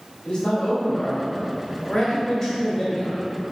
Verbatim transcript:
It is not open, or academic treatment of any kind.